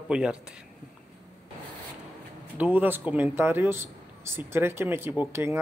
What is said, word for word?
apoyarte. Dudas, comentarios, si crees que me equivoqué en